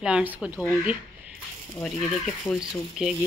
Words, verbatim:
Plants को धोऊंगी। और ये देखिए फूल सूख गए। ये